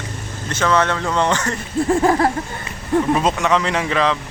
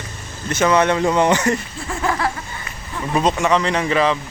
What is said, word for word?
Hindi siya maalam lumangoy. Magbubuk na kami ng Grab.